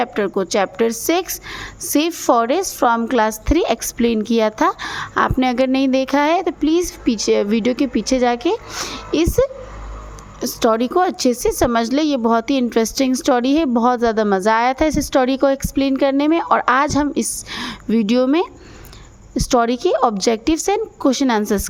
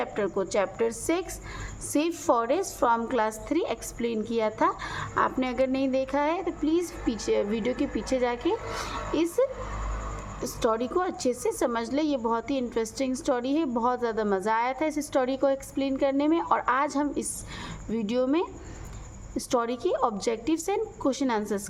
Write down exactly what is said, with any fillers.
Chapter को, chapter six safe forest from class three explain किया था। आपने अगर नहीं देखा है तो प्लीज़ पीछे वीडियो के पीछे जाके इस स्टोरी को अच्छे से समझ ले। ये बहुत ही इंटरेस्टिंग स्टोरी है, बहुत ज़्यादा मज़ा आया था इस स्टोरी को एक्सप्लेन करने में। और आज हम इस वीडियो में स्टोरी के ऑब्जेक्टिव्स एंड क्वेश्चन आंसर्स